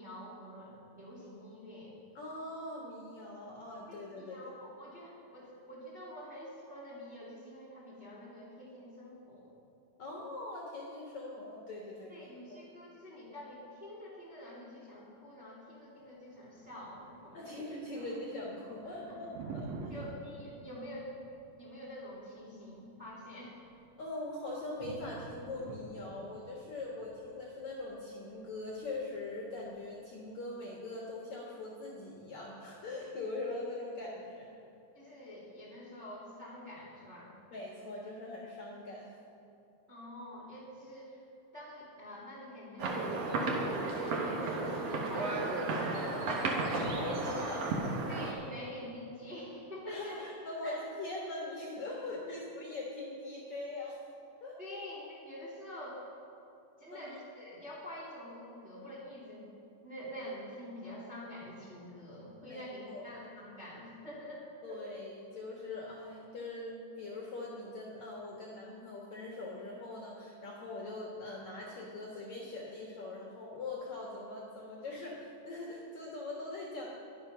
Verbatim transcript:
谣和流行音乐。哦，民谣，哦，对对对对，民谣，我我觉得我我觉得我很喜欢的民谣，就是因为它比较那个贴近生活。哦，贴近生活，对对对，没对，有些错。歌就是你当你听着听着，然后你就想哭，然后听着听着就想笑，那种听着听着就想哭。有你有没有有没有那种情形发现？嗯，我好像没咋听过民谣，我就是我听的是那种情歌，确实感觉情歌每个都像说自己一样，有没有那种感觉？就是有的时候伤感是吧？没错，就是很伤感。哦，也就是当呃，那你肯定是比较喜欢那种流行音乐的那种。对对，很理解。我的天呐，你你怎么也听 D J 呀？对对，有的时候真的就是要换一种风格，不能一直那那样子听比较伤感的情歌，会没让你更加错。的伤感。对，就是哎，就是比如说你跟啊、我跟男朋友分手之后呢，然后我就呃拿起歌随便选了一首，然后我靠，怎么怎么就是就怎么都在讲